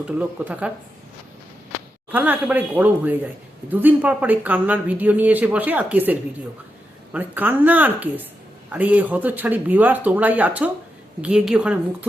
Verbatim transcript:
ছোট লোক কোথাকার। মাথা না একেবারে গরম হয়ে যায়, দুদিন পর পর এই কান্নার ভিডিও নিয়ে এসে বসে আর কেসের ভিডিও, মানে কান্না আর কেস। আর এই হতচ্ছাড়ি ভিউয়ার্স তোমরাই আছো, গিয়ে গিয়ে ওখানে মুখ